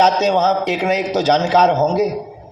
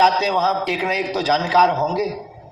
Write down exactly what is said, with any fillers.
आते वहाँ एक न एक तो जानकार होंगे।